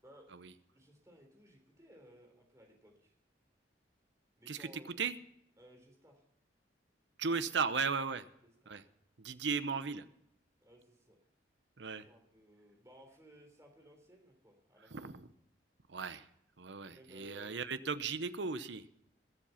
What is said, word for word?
Bah, ah oui. Joestar et tout, j'écoutais euh, un peu à l'époque. Qu'est-ce que t'écoutais? euh, Joestar. Joestar, ouais, ouais, ouais. ouais. Didier Morville. Ouais, c'est ça. Ouais. Peu... Bah, en fait, c'est un peu l'ancienne, quoi. À la fin. Ouais, ouais, ouais. Et il euh, y avait Doc Gynéco aussi.